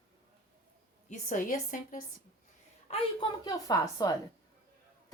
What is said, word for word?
Isso aí é sempre assim. Aí, como que eu faço? Olha,